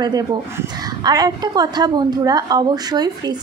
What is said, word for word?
দেব। আর একটা কথা বন্ধুরা, অবশ্যই ফ্রিজ